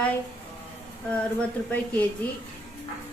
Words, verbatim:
ಅರವತ್ತು ರೂಪಾಯಿ ಕೆಜಿ.